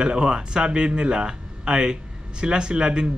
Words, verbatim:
Dalawa. Sabi nila ay sila-sila din